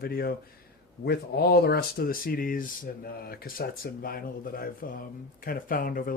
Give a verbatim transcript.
video with all the rest of the C Ds and uh, cassettes and vinyl that I've um, kind of found over the